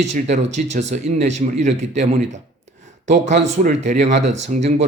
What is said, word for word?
미칠 대로 지쳐서 인내심을 잃었기 때문이다. 독한 술을 대령하듯 성정보를